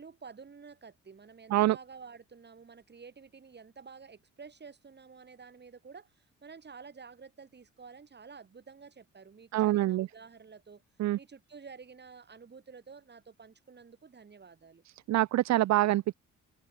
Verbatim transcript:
పదునున్న కత్తి. మనం ఎంత అవును. బాగా వాడుతున్నాము, మన క్రియేటివిటీని ఎంత బాగా ఎక్స్‌ప్రెస్ చేస్తున్నాము అనే దాని మీద కూడా మనం చాలా జాగ్రత్తలు తీసుకోవాలని చాలా అద్భుతంగా చెప్పారు. మీకు జరిగిన అవునండి. ఉదాహరణలతో, హ్మ్. మీ చుట్టూ జరిగిన అనుభూతులతో నాతో పంచుకున్నందుకు ధన్యవాదాలు. నాకు కూడా చాలా బాగా అనిపి